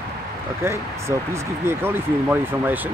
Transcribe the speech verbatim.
Okay, so please give me a call if you need more information.